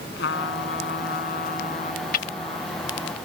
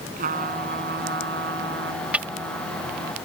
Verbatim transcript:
(no speech)